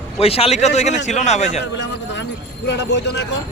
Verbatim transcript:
ওই শালিকটা তো এখানে ছিল না ভাইজান। আমি পুরোটা বইতো না এখন।